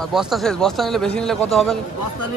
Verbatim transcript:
বস্তা শেষ, বস্তা নিলে বেশি নিলে কত হবে?